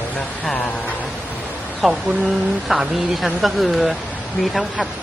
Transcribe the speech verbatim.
นะคะของคุณสามีดิฉันก็คือมีทั้งผัด